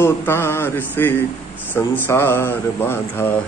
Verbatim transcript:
तार से संसार बांधा